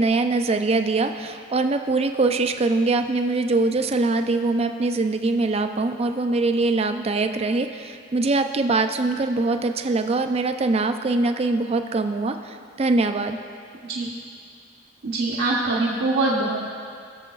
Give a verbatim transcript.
नया नज़रिया दिया और मैं पूरी कोशिश करूँगी आपने मुझे जो जो सलाह दी वो मैं अपनी ज़िंदगी में ला पाऊँ और वो मेरे लिए लाभदायक रहे। मुझे आपकी बात सुनकर बहुत अच्छा लगा और मेरा तनाव कहीं ना कहीं बहुत कम हुआ। धन्यवाद। जी जी, आपका भी बहुत बहुत